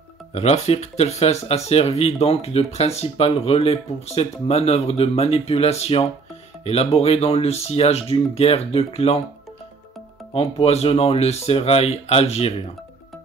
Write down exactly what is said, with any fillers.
Rafik Terfez a servi donc de principal relais pour cette manœuvre de manipulation élaborée dans le sillage d'une guerre de clans empoisonnant le sérail algérien.